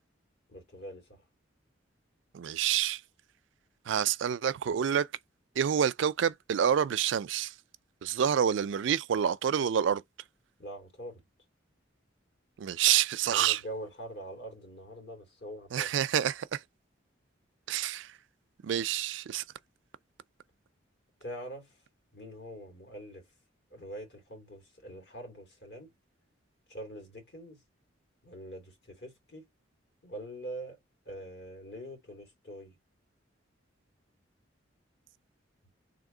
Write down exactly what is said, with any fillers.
برتغالي صح. ماشي. هسألك وأقول لك، إيه هو الكوكب الأقرب للشمس؟ الزهرة ولا المريخ ولا عطارد ولا الأرض؟ لا عطارد. ماشي مع ان صح. الجو الحر على الارض النهارده، بس هو عطارد. ماشي اسأل. تعرف مين هو مؤلف رواية الحب والس... الحرب والسلام؟ تشارلز ديكنز ولا دوستويفسكي ولا آه ليو تولستوي؟